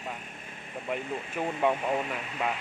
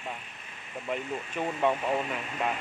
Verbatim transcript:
bà bà bày lụa chôn bóng ôn này bà